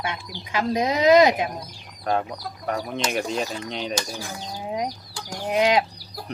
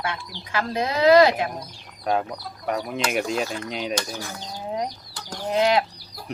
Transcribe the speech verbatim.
ปากกินคำเด้อจ้ะมึงปากปากมันใหญ่กับเสียแต่ใหญ่ได้ด้วยแซ่บ